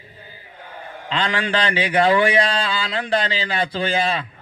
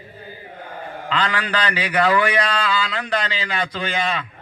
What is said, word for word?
आनंदाने गावूया, आनंदाने नाचूया.